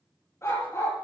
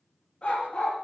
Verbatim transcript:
(no speech)